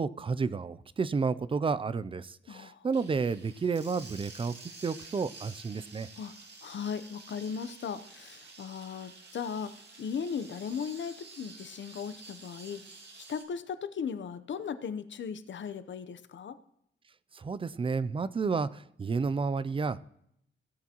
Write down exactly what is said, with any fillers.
火事が起きてしまうことがあるんです。なので、できればブレーカーを切っておくと安心ですね。あ、はい、わかりました。あーじゃあ、家に誰もいない時に地震が起きた場合、帰宅した時にはどんな点に注意して入ればいいですか？そうですね。まずは家の周りや